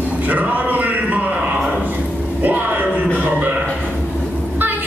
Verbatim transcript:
Can I believe my eyes? Why have you come back? I